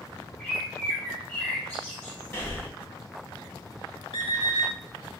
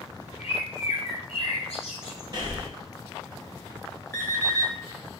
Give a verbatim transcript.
(no speech)